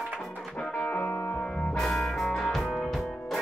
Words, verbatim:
(no speech)